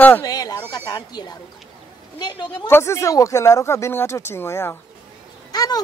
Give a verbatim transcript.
we la roka tanti la roka ne doge mo ko sise wuok la roka bin ngato tingo yawa ano